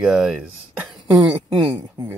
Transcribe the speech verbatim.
guys.